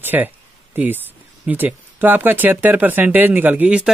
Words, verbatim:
छह, तीस नीचे, तो आपका छिहत्तर परसेंटेज निकल गई। इस